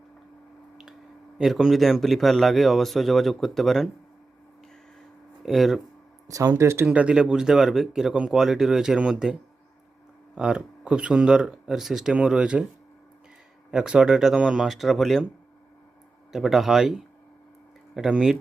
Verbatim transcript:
এরকম যদি অ্যাম্পলিফায়ার লাগে অবশ্যই যোগাযোগ করতে পারেন। এর সাউন্ড টেস্টিংটা দিলে বুঝতে পারবে কীরকম কোয়ালিটি রয়েছে এর মধ্যে, আর খুব সুন্দর এর সিস্টেমও রয়েছে। একশো আট এটা তোমার মাস্টার ভলিউম, তারপর এটা হাই, এটা মিড,